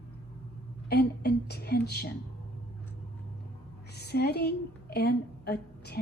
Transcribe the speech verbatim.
an intention, setting an